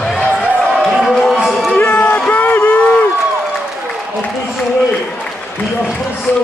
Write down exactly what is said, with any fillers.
Yeah, baby! Officially, the official